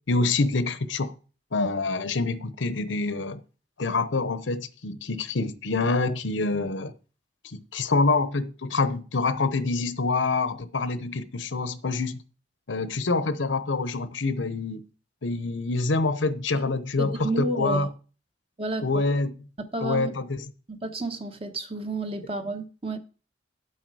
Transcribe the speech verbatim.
et aussi de l'écriture. Euh, j'aime écouter des, des, euh, des rappeurs en fait qui, qui écrivent bien, qui, euh, qui, qui sont là en fait en train de raconter des histoires, de parler de quelque chose, pas juste. Euh, tu sais, en fait, les rappeurs aujourd'hui, ben, ils, ben, ils aiment en fait dire la- du C'est de n'importe l'humour, euh, quoi. voilà quoi. Ouais, Ça n'a pas ouais, vraiment, t'as des, ça n'a pas de sens en fait, souvent les paroles. Ouais.